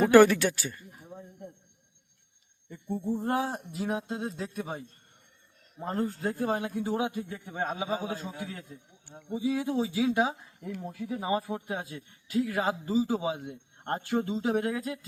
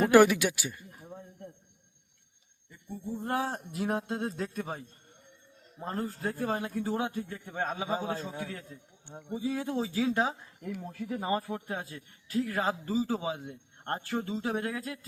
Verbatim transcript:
কুকুরটা ওই দিক যাচ্ছে। কুকুররা জিন আত্মাদের দেখতে পাই, মানুষ দেখতে পায় না, কিন্তু ওরা ঠিক দেখতে পায়। আল্লাহ পাক ওদের শক্তি দিয়েছে। প্রতিনিয়ত ওই জিনটা এই মসজিদে নামাজ পড়তে আছে ঠিক রাত দুইটো বাজলে, আজকেও দুইটা বেজে গেছে।